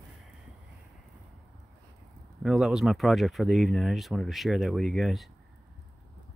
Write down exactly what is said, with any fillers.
Well, that was my project for the evening. I just wanted to share that with you guys.